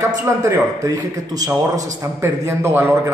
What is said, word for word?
cápsula anterior te dije que tus ahorros están perdiendo valor